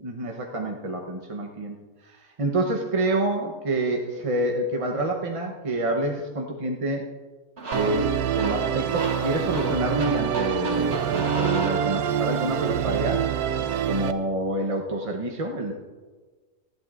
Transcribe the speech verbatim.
Ujú, exactamente, la atención al cliente. Entonces creo que, se- que valdrá la pena que hables con tu cliente eh, con aspectos que quieres solucionar mediante automatizar algunas de las tareas, como el autoservicio, el,